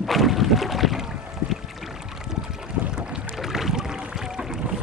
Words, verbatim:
(no speech)